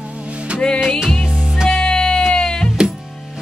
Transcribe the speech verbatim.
Te hice